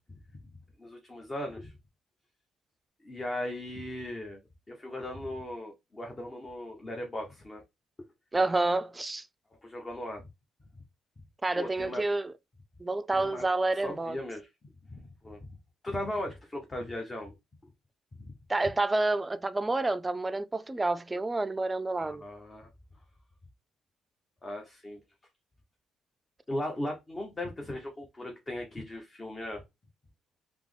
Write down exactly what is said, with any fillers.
nos últimos anos. E aí eu fui guardando no, guardando no Letterboxd, né? Aham. Uhum. Fui jogando lá. Cara, Pô, eu tenho uma... que voltar a usar o Letterboxd. Tu tava onde? Tu falou que tava viajando? Tá, eu tava, eu tava morando, tava morando em Portugal. Fiquei um ano morando lá. Ah, ah sim. Lá, lá não deve ter essa mesma cultura que tem aqui de filme